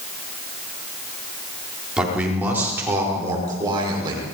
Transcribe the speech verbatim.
But we must talk more quietly.